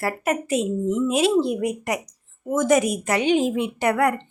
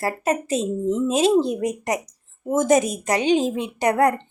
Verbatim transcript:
கட்டத்தை நீ நெருங்கிவிட்டாய். உதறி தள்ளி விட்டவர்